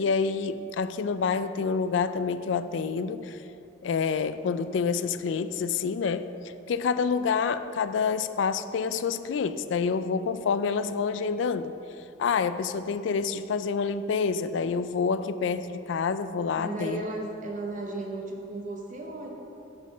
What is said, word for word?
E aí, aqui no bairro tem um lugar também que eu atendo, é, quando tenho essas clientes assim, né? Porque cada lugar, cada espaço tem as suas clientes, daí eu vou conforme elas vão agendando. Ah, e a pessoa tem interesse de fazer uma limpeza, daí eu vou aqui perto de casa, vou lá, Mas aí atendo. elas, elas agendam, tipo, com você ou